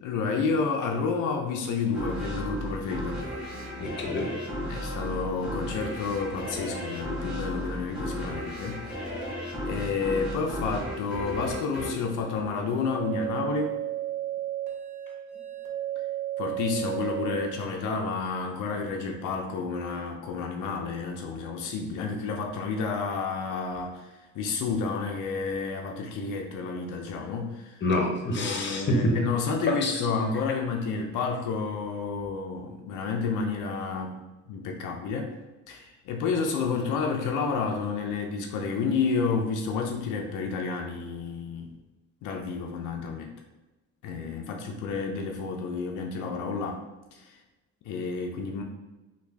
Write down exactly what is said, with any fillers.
Allora, io a Roma ho visto gli U due, che è il mio gruppo preferito. È stato un concerto pazzesco, il più bello della mia vita sicuramente. E poi ho fatto Vasco Rossi, l'ho fatto al Maradona, quindi a Napoli. Fortissimo, quello pure c'ha un'età, ma ancora che regge il palco come, una, come un animale, non so come sia possibile. Anche chi l'ha fatto una vita vissuta, non è che ha fatto il chirichetto della vita, diciamo. No. E, e nonostante questo, ancora che mantiene il palco veramente in maniera impeccabile. E poi io sono stato fortunato perché ho lavorato nelle discoteche, quindi io ho visto quasi tutti i rapper italiani dal vivo fondamentalmente. E infatti c'ho pure delle foto che ovviamente lavoravo là. E quindi